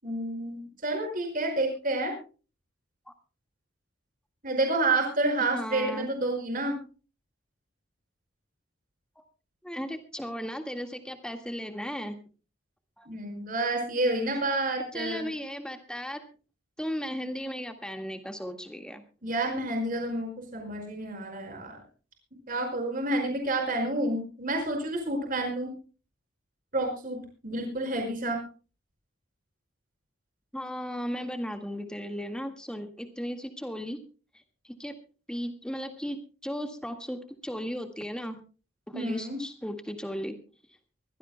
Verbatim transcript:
हम्म, चलो ठीक है, देखते हैं। देखो हाफ तो हाफ रेट में हाँ। तो दोगी ना? अरे छोड़ना, तेरे से क्या पैसे लेना है। हम्म, बस ये हुई ना बात। चल अभी ये बता, तुम मेहंदी में क्या पहनने का सोच रही है। यार मेहंदी का तो मेरे को समझ ही नहीं आ रहा यार। क्या करूँ मैं मेहंदी में, क्या पहनूं? मैं सोचू कि सूट पहन लूं, फ्रॉक सूट, बिल्कुल हैवी सा। हाँ मैं बना दूंगी तेरे लिए ना, सुन इतनी सी चोली। ठीक है। पीच मतलब कि जो फ्रॉक सूट की चोली होती है ना, गली हम्म। सूट की चोली,